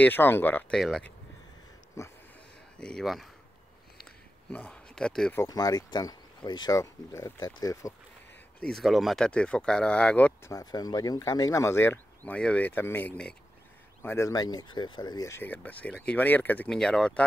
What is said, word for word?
És hangara, tényleg. Na, így van. Na, tetőfok már itten, vagyis a tetőfok. Az izgalom már tetőfokára ágott, már fönn vagyunk, hát még nem azért, majd jövő héten még-még. Majd ez megy még fölfelé, hülyeséget beszélek. Így van, érkezik mindjárt altár.